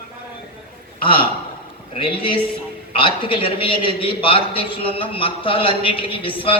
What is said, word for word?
religious article ఇరవై అనేది భారతదేశంలో ఉన్న మతాలన్నిటికీ విశ్వాస